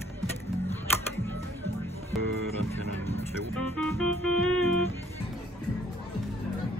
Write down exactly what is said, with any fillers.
들한테는 최고.